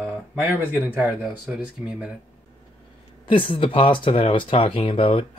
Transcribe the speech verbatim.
Uh, my arm is getting tired though, so just give me a minute. This is the pasta that I was talking about.